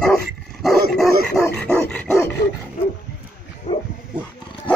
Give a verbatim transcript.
(no speech)